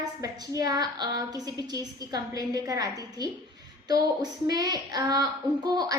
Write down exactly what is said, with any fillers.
बच्चियाँ किसी भी चीज़ की कंप्लेन लेकर आती थी तो उसमें आ, उनको